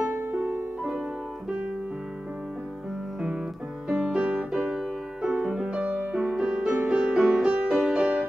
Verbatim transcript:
(no speech)